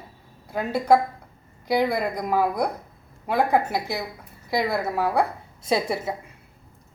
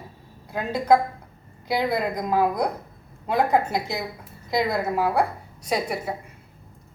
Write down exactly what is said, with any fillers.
ரெண்டு கப் கேழ்வரகு மாவு, முளைக்கட்டின கே கேழ்வரகு மாவை சேர்த்துருக்கேன்.